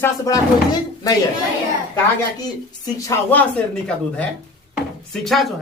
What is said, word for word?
शिक्षा से बड़ा कोई चीज नहीं है। कहा गया कि शिक्षा वह शेरनी का दूध है, शिक्षा जो है